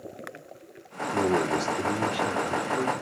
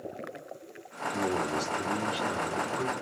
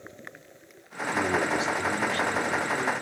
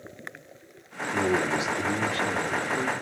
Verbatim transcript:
Fluid is three